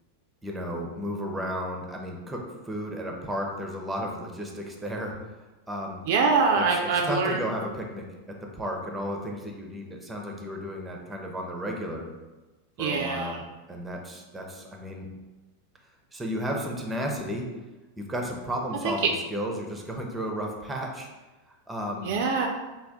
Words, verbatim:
you know, move around. I mean, cook food at a park, there's a lot of logistics there. Um, it's Yeah, I've it's I've tough to go learned have a picnic at the park and all the things that you need. It sounds like you were doing that kind of on the regular for a Yeah. while, and that's that's I mean, so you have some tenacity, you've got some problem Well, thank you. solving skills, you're just going through a rough patch. Um, Yeah.